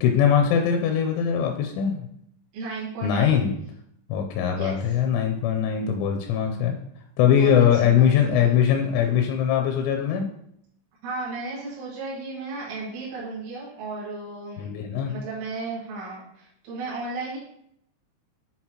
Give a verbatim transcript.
कितने मार्क्स आए तेरे, पहले ये बता जरा वापस से। नाइन। नाइन। ओ क्या बात है यस। यार, नाइन पॉइंट नाइन तो बहुत अच्छे मार्क्स है। तो अभी बहुत अच्छे एडमिशन मार्क्स है। एडमिशन एडमिशन का कहाँ पे सोचा है तूने? हाँ मैंने ऐसे सोचा है कि मैं ना एमबीए करूंगी अब, और एम बी ए ना। अम, मतलब मैंने हाँ, तो मैं ऑनलाइन